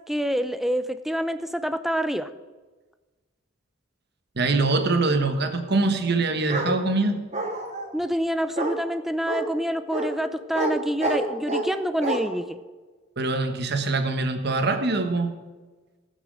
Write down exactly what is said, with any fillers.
que eh, efectivamente esa tapa estaba arriba. Ya, y lo otro, lo de los gatos, ¿cómo si yo le había dejado comida? No tenían absolutamente nada de comida, los pobres gatos estaban aquí llora, lloriqueando cuando yo llegué. Pero quizás se la comieron toda rápido, ¿no?